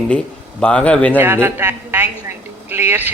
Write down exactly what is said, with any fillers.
బాగా వినండి.